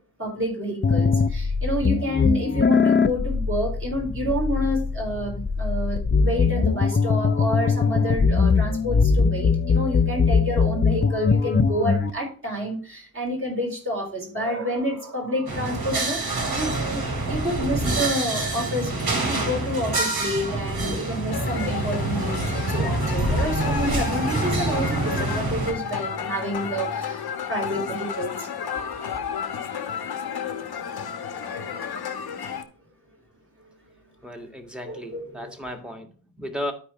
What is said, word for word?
public vehicles. You know, you can, if you want to go to work, you know, you don't want to uh, uh, wait at the bus stop or some other uh, transports to wait. You know, you can take your own vehicle, you can go at, at time, and you can reach the office. But when it's public transport, you know, you you could miss the office, you could go to office late, and you can miss some important meetings and so on. So there are so many advantages and also disadvantages by having the private vehicles. Well, exactly. That's my point. With a